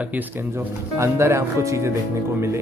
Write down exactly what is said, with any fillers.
ताकि इसके जो अंदर आपको चीज़ें देखने को मिले।